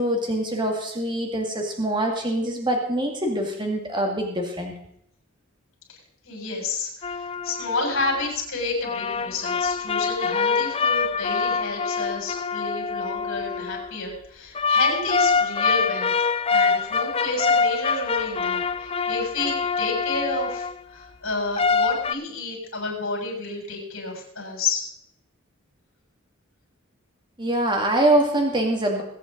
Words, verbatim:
fruits instead of sweet and such small changes, but makes a different, a big difference. Yes. Small habits create a big results. Choosing healthy food daily helps us live longer and happier. Health is real wealth, and food plays a major role in that. If we take care of uh, what we eat, our body will take care of us. Yeah, I often think about